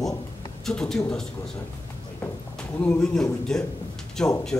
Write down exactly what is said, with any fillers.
ちょっと手を出してください。この上に置いて、じゃあ起き上がる。